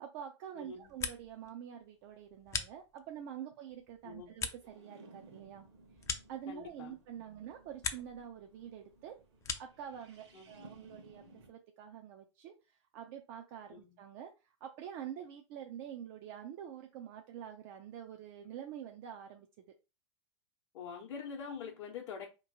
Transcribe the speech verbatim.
அப்போ அக்கா வந்து ம். அவங்களுடைய மாமியார் வீட்டோட இருந்தாங்க. அப்ப நம்ம அங்க போய் இருக்கிறது அந்த ம். அளவுக்கு சரியா இருக்காது இல்லையா? அதனால கண்டிப்பா. என்ன பண்ணாங்கன்னா, ஒரு சின்னதா ஒரு வீடு எடுத்து, அக்காவ அங்க அ ம். அவங்களுடைய பிரசவத்துக்காக அங்க வச்சு, அப்படியே பார்க்க ம். ஆரம்பிச்சாங்க. அப்படியே அந்த வீட்ல இருந்தே எங்களுடைய அந்த ஊருக்கு மாற்றலாகிற அந்த ஒரு நிலைமை வந்து ஆரம்பிச்சது. ஓ! அங்க இருந்து தான் உங்களுக்கு வந்து தொடக்